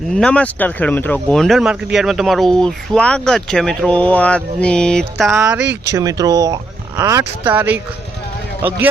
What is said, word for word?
નમસ્કાર ખેડૂત મિત્રો, ગોંડલ માર્કેટ યાર્ડમાં તમારું સ્વાગત છે મિત્રો। આજની તારીખ છે મિત્રો આઠ તારીખ અગિયાર